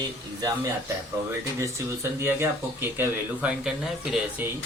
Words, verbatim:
exam में आता है प्रोबेबिलिटी डिस्ट्रीब्यूशन दिया गया, आपको के का वैल्यू फाइंड करना है, फिर ऐसे ही